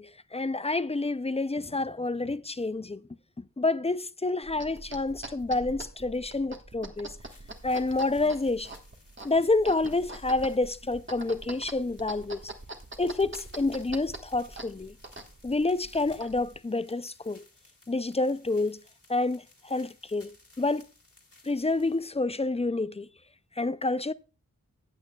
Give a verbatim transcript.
And I believe villages are already changing, but they still have a chance to balance tradition with progress, and modernization doesn't always have a destroy communication values. If it's introduced thoughtfully, village can adopt better school, digital tools, and healthcare while preserving social unity and culture.